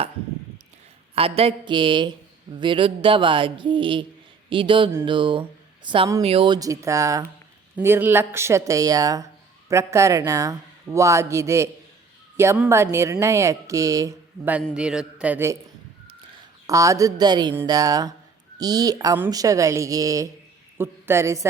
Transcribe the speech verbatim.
ಅದಕ್ಕೆ ವಿರುದ್ಧವಾಗಿ ಇದೊಂದು ಸಂಯೋಜಿತ ನಿರ್ಲಕ್ಷ್ಯತೆಯ ಪ್ರಕರಣವಾಗಿದೆ ಎಂಬ ನಿರ್ಣಯಕ್ಕೆ ಬಂದಿರುತ್ತದೆ. ಆದುದರಿಂದ ಈ ಅಂಶಗಳಿಗೆ ಉತ್ತರಿಸ